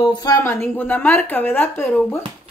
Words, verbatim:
fama ninguna marca, ¿verdad? Pero bueno,